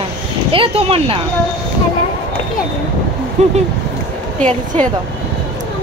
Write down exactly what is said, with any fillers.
এটা তোমার না, ঠিক আছে ছেড়ে দাও।